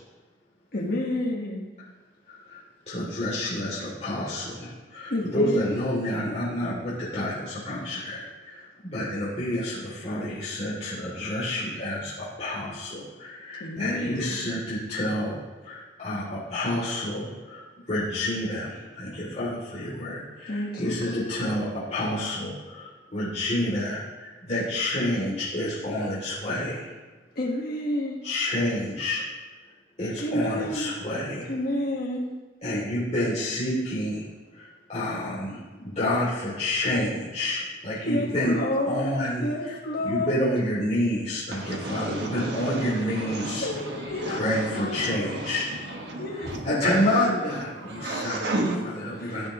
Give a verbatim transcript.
Amen. To address you as the apostle. For those that know me, I'm not, not with the titles, I promise you that. But in obedience to the Father, he said to address you as apostle. Mm-hmm. And he said to tell uh, Apostle Regina, thank you, Father, for your word. Mm-hmm. He said to tell Apostle Regina that change is on its way. Amen. Change is Amen. On its way. Amen. And you've been seeking um, God for change. Like you've been on, you've been on your knees, thank you, Father. You've been on your knees praying for change. And tonight,